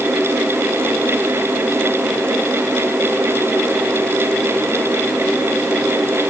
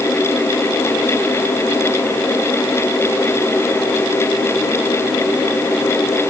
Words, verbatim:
(no speech)